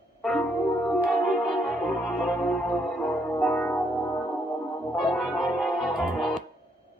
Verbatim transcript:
(no speech)